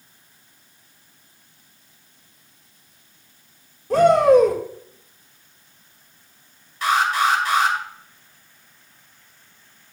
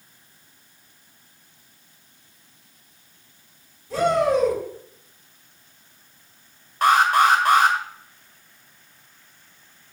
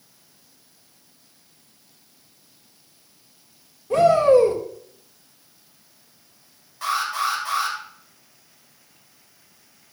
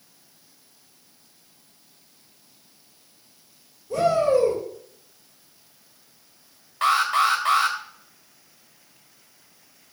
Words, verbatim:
(no speech)